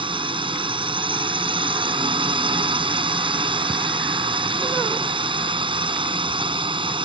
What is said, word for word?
(no speech)